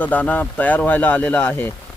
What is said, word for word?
दाना तयार व्हायला आलेला आहे.